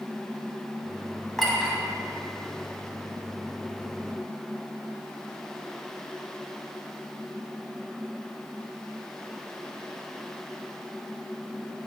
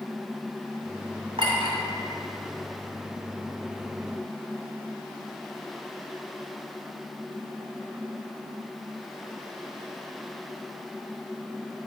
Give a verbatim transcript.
(no speech)